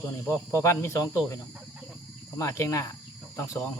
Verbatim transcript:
ตัวนี้พอพอพันมีสองตัวพี่น้องพอมาเข่งหน้าต้องสอง